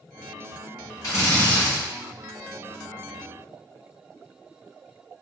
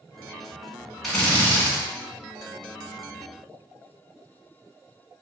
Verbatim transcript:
(no speech)